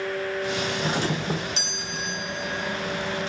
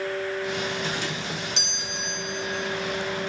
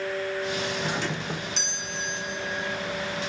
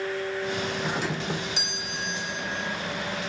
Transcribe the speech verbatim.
(no speech)